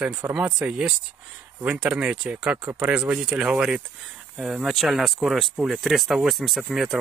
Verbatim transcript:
эта информация есть в интернете. Как производитель говорит, начальная скорость пули триста восемьдесят метров.